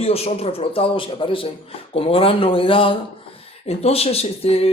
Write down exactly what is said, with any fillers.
son reflotados y aparecen como gran novedad. Entonces, este,